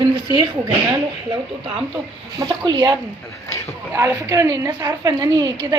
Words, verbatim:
الفسيخ وجماله وحلاوته وطعامته. ما تاكل يا ابني. على فكره ان الناس عارفه انني كده